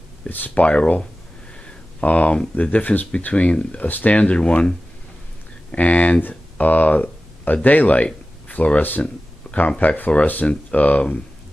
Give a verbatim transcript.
it's spiral. Um, the difference between a standard one and uh, a daylight fluorescent, compact fluorescent um,